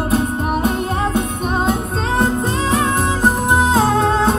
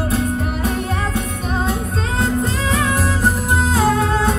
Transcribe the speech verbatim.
(no speech)